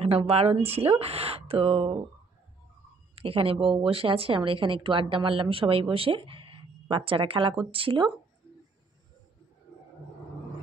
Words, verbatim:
এখানে বারণ ছিল। তো এখানে বউ বসে আছে, আমরা এখানে একটু আড্ডা মারলাম সবাই বসে, বাচ্চারা খেলা করছিল।